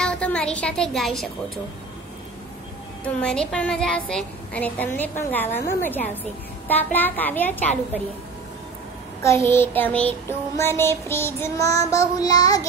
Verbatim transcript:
તો મારી સાથે ગાઈ શકો છો, તો મને પણ મજા આવશે અને તમને પણ ગાવામાં મજા આવશે. તો આપણે આ કાવ્ય ચાલુ કરીએ. કહે ટમેટું મને ફ્રીજમાં બહુ લાગે